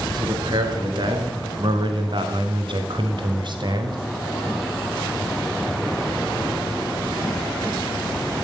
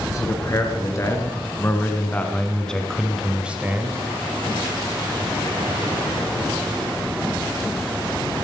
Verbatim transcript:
This is a prayer for the dead, murmured in that language I couldn't understand.